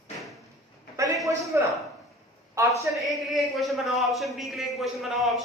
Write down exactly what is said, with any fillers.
पहले इक्वेशन बनाओ, option A के लिए इक्वेशन बनाओ, ऑप्शन बी के लिए इक्वेशन बनाओ,